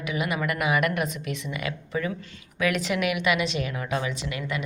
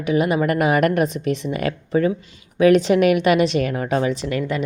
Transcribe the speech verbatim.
ആയിട്ടുള്ള നമ്മുടെ നാടൻ റെസിപ്പീസിന് എപ്പോഴും വെളിച്ചെണ്ണയിൽ തന്നെ ചെയ്യണം കേട്ടോ. വെളിച്ചെണ്ണയിൽ തന്നെ